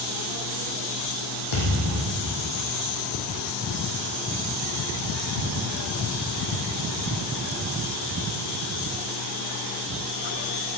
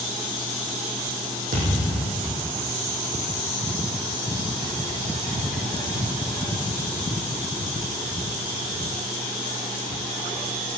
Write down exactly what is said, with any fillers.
(no speech)